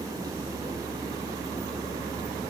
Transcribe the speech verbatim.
(no speech)